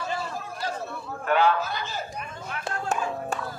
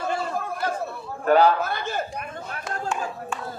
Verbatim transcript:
जरा